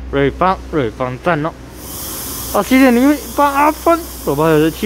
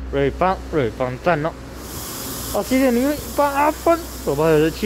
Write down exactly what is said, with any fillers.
瑞邦瑞邦站哦。哦，七点零八分，手把有的七。